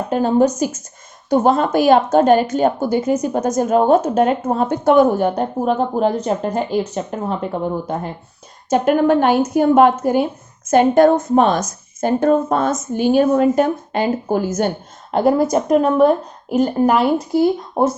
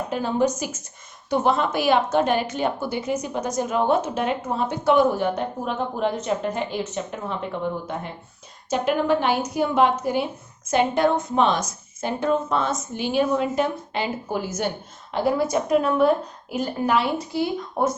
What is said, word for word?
Chapter number six, तो वहाँ पे आपका डायरेक्टली आपको देखने से पता चल रहा होगा, तो डायरेक्ट वहाँ पे कवर हो जाता है पूरा का पूरा जो चैप्टर है, एट चैप्टर वहाँ पे कवर होता है। चैप्टर नंबर नाइन्थ की हम बात करें, centre of mass, centre of mass, linear momentum and collision. अगर मैं चैप्टर नंबर नाइन्थ की और